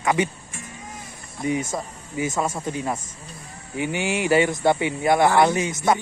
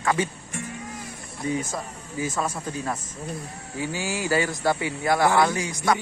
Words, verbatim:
kabid di di salah satu dinas. Ini Dairus Dapin, ialah ahli staf